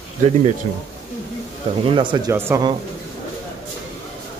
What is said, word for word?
readymade त हुन अस जासा